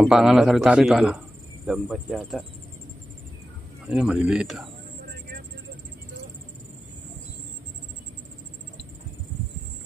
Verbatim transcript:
Pangalan salita rito ano? Lambat yata. Ayun, maliliit ah.